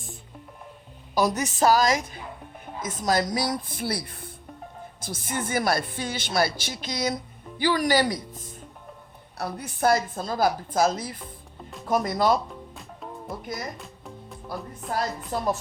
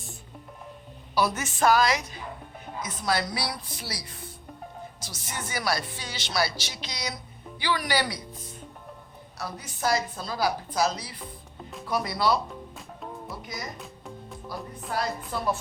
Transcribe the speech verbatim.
On this side is my mint leaf to season my fish, my chicken, you name it. On this side is another bitter leaf coming up. Okay. On this side is some of